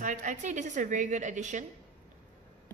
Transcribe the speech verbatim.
I'd, I'd say this is a very good addition.